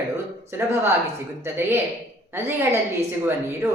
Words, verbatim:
ಸುಲಭವಾಗಿ ಸಿಗುತ್ತದೆಯೇ? ನದಿಗಳಲ್ಲಿ ಸಿಗುವ ನೀರು